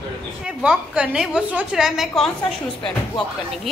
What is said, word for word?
Walk करने, वो सोच रहा है मैं कौन सा शूज पहनूं वॉक करने के लिए।